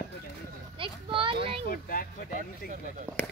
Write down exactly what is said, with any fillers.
Next ball line. Back foot, back foot, anything.